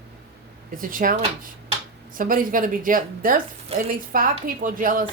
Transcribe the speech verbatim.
It's a challenge. Somebody's going to be jealous. There's at least five people jealous